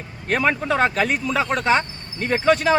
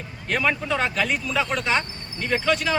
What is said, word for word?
ఏమనుకుంటావు రా గలీజ్ ముండా కొడుక? నీవెట్లొచ్చినావు?